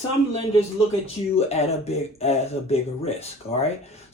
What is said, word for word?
some lenders look at you at a big as a bigger risk, all right?